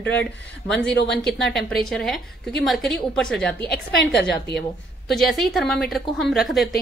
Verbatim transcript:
One zero one कितना temperature है, क्योंकि मरकरी ऊपर चल जाती है, एक्सपेंड कर जाती है वो। तो जैसे ही थर्मामीटर को हम रख देते हैं